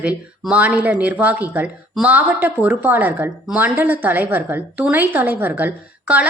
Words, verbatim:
மாநில நிர்வாகிகள், மாவட்ட பொறுப்பாளர்கள், மண்டல தலைவர்கள், துணை தலைவர்கள், கள